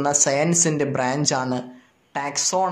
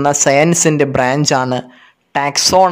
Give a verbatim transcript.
എന്ന സയൻസിൻ്റെ ബ്രാഞ്ചാണ് ടാക്സോണമി.